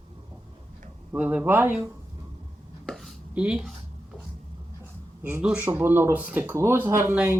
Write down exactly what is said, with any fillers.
виливаю і жду, щоб воно розтеклось гарненько.